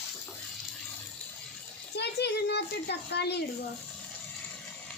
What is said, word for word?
ചേച്ചി ഇതിനകത്ത് തക്കാളി ഇടുവോ?